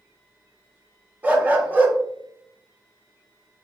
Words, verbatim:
(no speech)